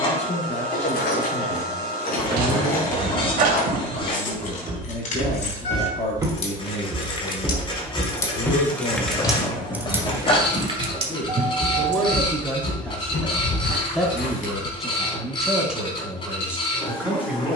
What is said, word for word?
And again, that part would be made. The word that you got to pass, that's your word. I'm territory.